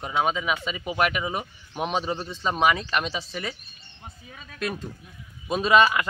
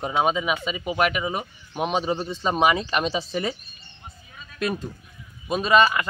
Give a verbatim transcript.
করেন। আমাদের nursery proprietor হলো মোহাম্মদ রফিকুল ইসলাম মানিক, আমি তার ছেলে পিন্টু। বন্ধুরা